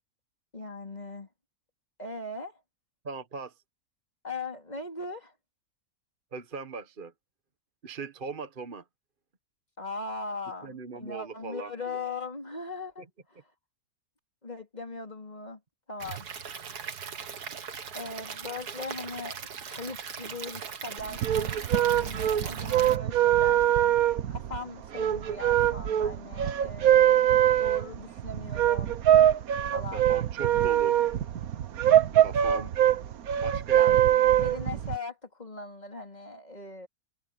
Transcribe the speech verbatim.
Yani e, Tamam, pas. e neydi? Hadi sen başla. Şey, Toma Toma. Aa, Ekrem İmamoğlu falan filan. inanmıyorum. Beklemiyordum bunu. Tamam. Ee, böyle hani ayıp gibi kadar kafam şey gibi ya şu anda hani e, doğru düşünemiyorum falan. Kafam çok dolu. Kafam başka yerde. Bir neşe olarak da kullanılır hani e,